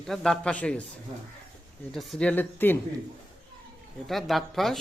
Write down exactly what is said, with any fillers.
এটা দাঁত ফাঁস হয়ে গেছে, হ্যাঁ এটা সিরিয়ালের তিন, এটা দাঁত ফাঁস